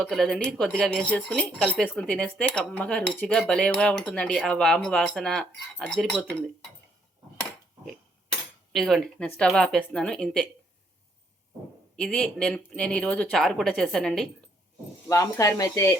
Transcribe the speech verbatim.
ఒకలేదండి కొద్దిగా వేసేసుకుని కలిపేసుకుని తినేస్తే కమ్మగా రుచిగా భలేగా ఉంటుందండి. ఆ వాము వాసన అదిరిపోతుంది. ఇదిగోండి నేను స్టవ్ ఆపేస్తున్నాను. ఇంతే. ఇది నేను నేను ఈరోజు చారు కూడా చేశానండి. వాము కారం అయితే